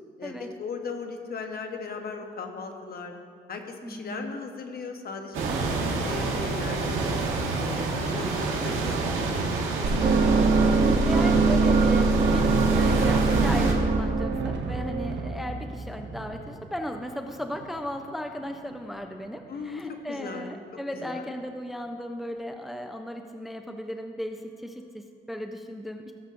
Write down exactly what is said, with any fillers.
Evet. Peki orada o ritüellerde beraber o kahvaltılar, herkes bir şeyler mi hazırlıyor? Sadece Yani, böyle, eee, tabii, yani, genelde aile toplanacaksa ve, hani, eğer bir kişi, hani, davet ediyorsa ben hazırlıyorum. Mesela bu sabah kahvaltıda arkadaşlarım vardı benim. Hımm, çok güzel, Eee, çok evet, güzel. erkenden uyandım, böyle, eee, onlar için ne yapabilirim, değişik, çeşit çeşit, böyle, düşündüm.